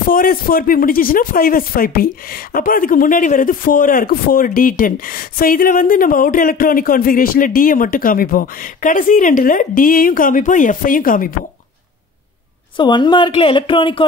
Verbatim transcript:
Four S four B முடிச்சிச்சுன்னா five S five B. அப்போ அதுக்கு முன்னாடி வர்றது ஃபோராக இருக்கும், ஃபோர் டி டென். ஸோ இதில் வந்து நம்ம அவுட்டர் எலக்ட்ரானிக் கான்ஃபிகரேஷனில் டியை மட்டும் காமிப்போம், கடைசி ரெண்டில் டியையும் காமிப்போம், எஃப்ஐயும் காமிப்போம். ஸோ ஒன் மார்க்கில் எலக்ட்ரானிக்